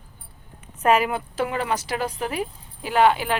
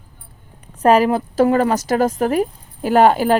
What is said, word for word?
శారీ మొత్తం కూడా మస్టర్డ్ వస్తుంది. ఇలా ఇలా